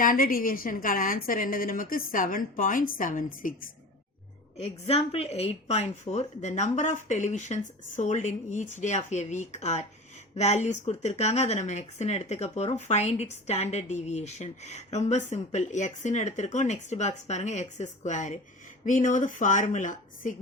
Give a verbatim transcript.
Standard டீவியேஷனுக்கான answer என்னது நமக்கு seven point seven six. Example eight point four. The number of televisions sold in each day of a week are. Values கொடுத்திருக்காங்க, அதை நம்ம x ன்னு எடுத்துக்க போறோம். Find its standard deviation. ரொம்ப simple. x ன்னு எடுத்திருக்கோம். Next box பாருங்க, x square. We know the formula.